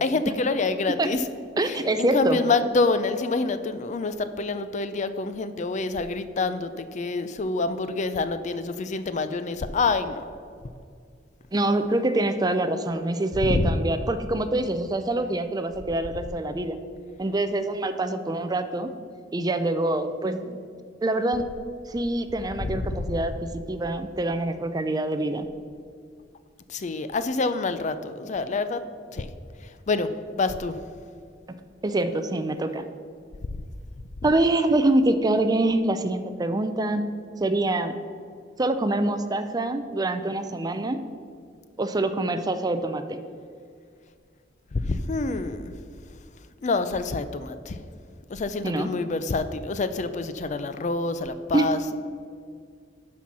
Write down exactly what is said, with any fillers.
Hay gente que lo haría de gratis. Es en cierto. cambio, en McDonald's, imagínate uno estar peleando todo el día con gente obesa, gritándote que su hamburguesa no tiene suficiente mayonesa. Ay, no. No, creo que tienes toda la razón, me hiciste cambiar, porque como tú dices, o sea, es algo que ya te lo vas a quedar el resto de la vida, entonces es un mal paso por un rato y ya luego, pues, la verdad, sí, tener mayor capacidad adquisitiva te da una mejor calidad de vida. Sí, así sea un mal rato, o sea, la verdad, sí. Bueno, vas tú. Es cierto, sí, me toca. A ver, déjame que cargue la siguiente pregunta, sería, ¿solo comer mostaza durante una semana? ¿O solo comer salsa de tomate? Hmm. No, salsa de tomate. O sea, siento ¿No? que es muy versátil. O sea, se lo puedes echar al arroz, a la pasta.